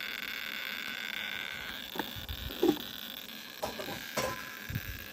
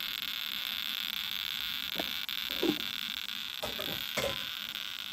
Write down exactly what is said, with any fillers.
(no speech)